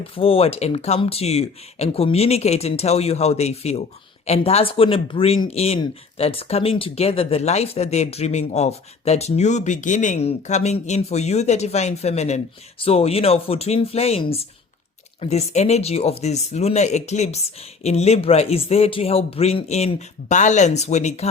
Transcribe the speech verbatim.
forward and come to you and communicate and tell you how they feel. And that's going to bring in that coming together, the life that they're dreaming of, that new beginning coming in for you, the divine feminine. So, you know, for twin flames, this energy of this lunar eclipse in Libra is there to help bring in balance when it comes